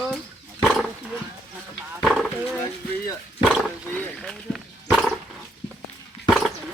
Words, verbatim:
Ơi.